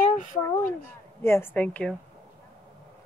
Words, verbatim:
Your phone. Yes, thank you.